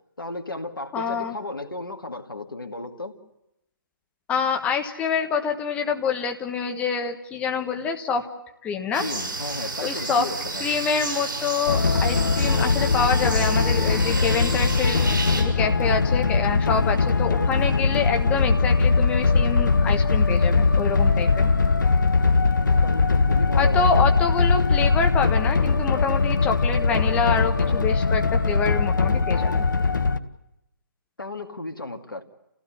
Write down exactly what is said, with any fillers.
তাহলে কি আমরা পাপড়ি চাটই আহ খাবো নাকি অন্য খাবার খাবো, তুমি বলো তো? আহ আইসক্রিমের কথা তুমি যেটা বললে, তুমি ওই যে কি যেন বললে, সফট ক্রিম না? হ্যাঁ হ্যাঁ, তাই ওই তো বলি সফট ওখানে। ক্রিমের মতো আইসক্রিম আসলে পাওয়া যাবে আমাদের এই যে কেভেন টার্সের যে ক্যাফে আছে, শপ আছে, তো ওখানে গেলে একদম এক্স্যাক্টলি তুমি ওই সেম আইসক্রিম পেয়ে যাবে, ওই রকম টাইপের। তাহলে তো খুবই ভালো হয়তো হয়। অতগুলো ফ্লেভার পাবে না, কিন্তু মোটামুটি চকলেট, ভ্যানিলা, আরো কিছু বেশ কয়েকটা ফ্লেভার মোটামুটি পেয়ে যাবে। তাহলে খুবই চমৎকার।